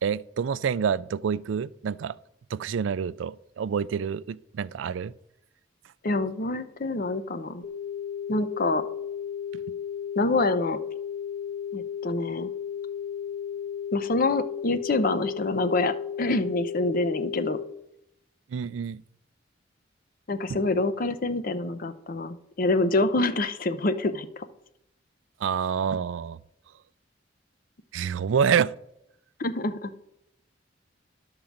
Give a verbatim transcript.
え、どの線がどこ行くなんか特殊なルート覚えてるうなんかある？え、覚えてるのあるかな。なんか、名古屋の、えっとね、まあ、その YouTuber の人が名古屋に住んでんねんけど、うんうん。なんかすごいローカル線みたいなのがあったな。いや、でも情報として覚えてないかもしああ、覚えろ。れない。